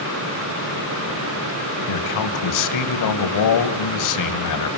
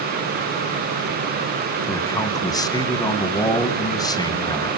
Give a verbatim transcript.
The account is stated on the wall in the same manner.